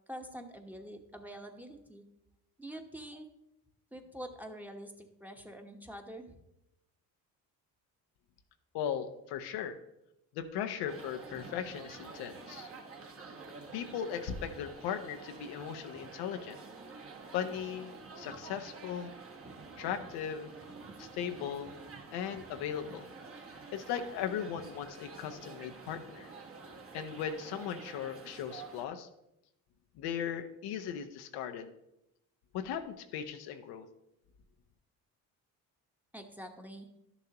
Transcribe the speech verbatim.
constant abili- availability. Do you think we put unrealistic pressure on each other? Well, for sure, the pressure for perfection is intense. People expect their partner to be emotionally intelligent, funny, successful, attractive, stable, and available. It's like everyone wants a custom made partner. And when someone show, shows flaws, they're easily discarded. What happened to patience and growth? Exactly.